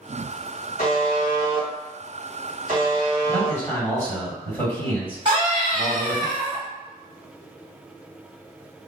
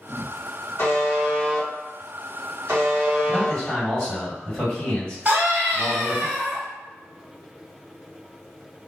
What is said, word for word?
Not this time also, the Phocians.